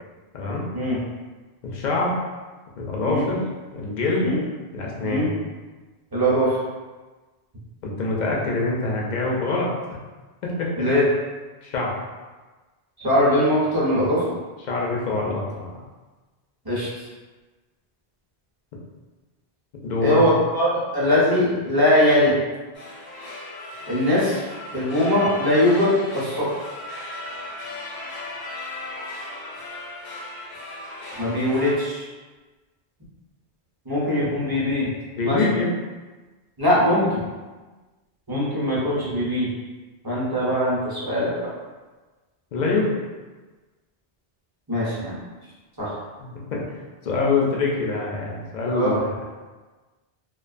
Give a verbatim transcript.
تمام؟ الشعر، الأظافر، الجلد، الأسنان. الأظافر. كنت متأكد إن أنت هتجاوب غلط. ليه؟ الشعر. شعر بينمو أكتر من الأظافر؟ الشعر بيطلع الأطفال. قشطة. إيه هو دور. الطائر الذي لا يلد؟ النسر، البومة، لا يوجد، الصقر. ما بيولدش. ممكن يكون بيبيض مثلا. بيبيض؟ لا، ممكن ممكن ما يكونش بيبيض. فأنت بقى أنت سؤالك بقى. لا يوجد. ماشي يعني، صح. سؤال تريكي ده، يعني سؤال اه